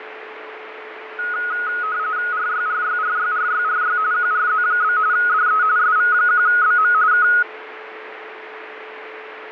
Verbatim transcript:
(no speech)